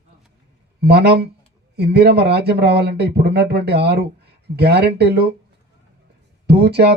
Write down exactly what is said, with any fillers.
మనం ఇందిరమ్మ రాజ్యం రావాలంటే ఇప్పుడున్నటువంటి ఆరు గ్యారెంటీలు తూచా